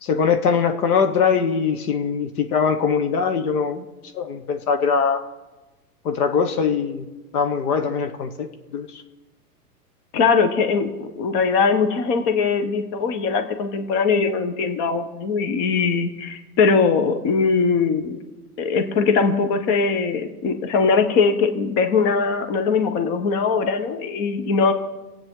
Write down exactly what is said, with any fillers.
se conectan unas con otras y significaban comunidad y yo no, ¿sabes? Pensaba que era otra cosa y estaba muy guay también el concepto de eso. Claro, es que en realidad hay mucha gente que dice, uy, el arte contemporáneo yo no lo entiendo aún, y, y, pero mmm, es porque tampoco se... O sea, una vez que, que ves una... No es lo mismo cuando ves una obra, ¿no? Y, y no...